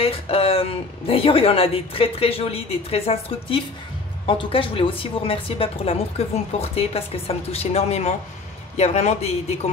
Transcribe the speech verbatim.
Euh, D'ailleurs, il y en a des très très jolis, des très instructifs. En tout cas, je voulais aussi vous remercier bah, pour l'amour que vous me portez parce que ça me touche énormément. Il y a vraiment des, des commentaires